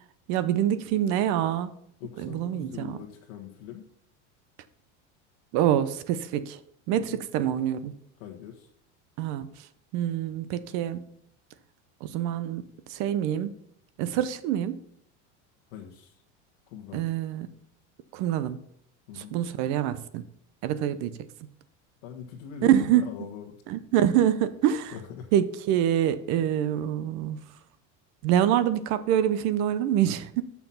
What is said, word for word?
Ya bilindik film ne ya? doksan dokuz Bulamayacağım. yılında çıkan bir film. O spesifik. Matrix'te mi oynuyorum? Hayır. Ha. Hmm, peki o zaman şey miyim? E, sarışın mıyım? Hayır. Kumral. E, kumralım. Hı hı. Bunu söyleyemezsin. Evet hayır diyeceksin. Ben ipucu veriyorum ya. Allah'ım. Peki e, Leonardo DiCaprio öyle bir filmde oynadı mı hiç?